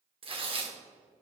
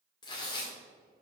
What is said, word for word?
(no speech)